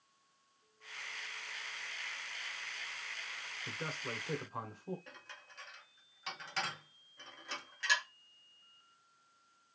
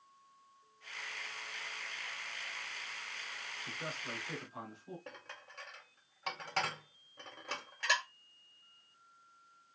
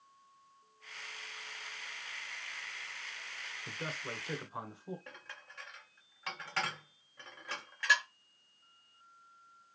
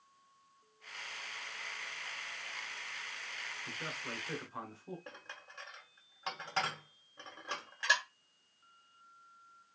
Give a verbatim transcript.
The dust lay thick upon the floor.